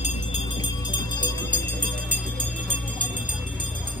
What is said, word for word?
(no speech)